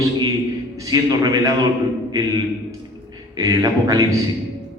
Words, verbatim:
y siendo revelado el, el Apocalipsis.